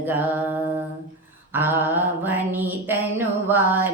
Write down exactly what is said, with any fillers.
ఆ వనితను వారి